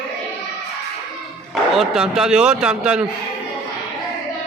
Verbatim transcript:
ਉਹ ਚਮਚਾ ਦਿਓ ਚਮਚਾ ਨੂੰ।